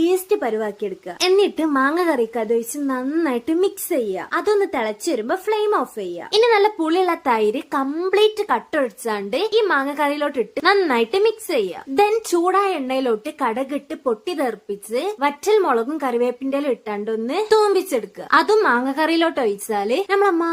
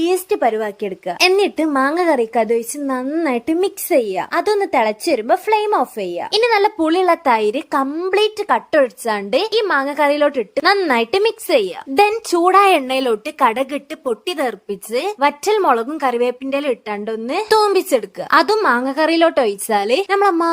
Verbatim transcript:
Paste പരുവാക്കി എടുക്കുക. എന്നിട്ട് മാങ്ങ കറിക്ക് അത് ഒഴിച്ച് നന്നായിട്ട് മിക്സ് ചെയ്യുക. അതൊന്ന് തിളച്ചു വരുമ്പോ ഫ്ലെയിം ഓഫ് ചെയ്യുക. ഇനി നല്ല പുളിയുള്ള തൈര് കംപ്ലീറ്റ് കട്ടൊഴിച്ചാണ്ട് ഈ മാങ്ങ കറിയിലോട്ട് ഇട്ട് നന്നായിട്ട് മിക്സ് ചെയ്യുക. ദെൻ ചൂടായ എണ്ണയിലോട്ട് കടുകിട്ട് പൊട്ടി തെറിപ്പിച്ച് വറ്റൽ മുളകും കറിവേപ്പിന്റെ ഇട്ടാണ്ട് ഒന്ന് തൂമ്പിച്ചെടുക്കുക. അതും മാങ്ങ കറിയിലോട്ട് ഒഴിച്ചാല് നമ്മളെ